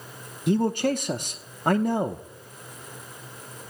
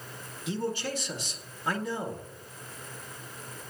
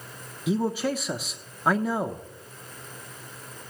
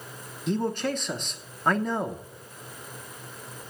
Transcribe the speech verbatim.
He will chase us, I know.